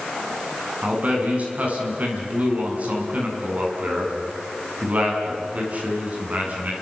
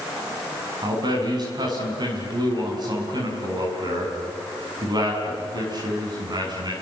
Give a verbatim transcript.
I'll bet he's cussing things blue on some pinnacle up there. He laughed at the cliches, imagining